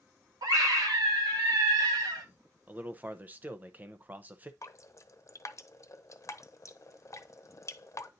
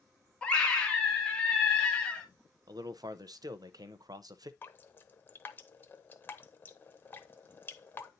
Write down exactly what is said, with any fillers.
A little farther still they came across a fish.